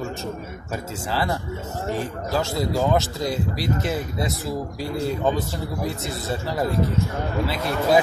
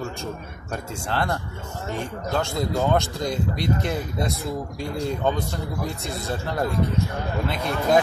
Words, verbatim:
Partizana i došlo je do oštre bitke gde su bili obostrani gubici izuzetno veliki. Od nekih